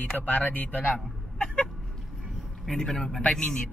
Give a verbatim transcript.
Dito para dito lang. Hindi pa naman five minutes.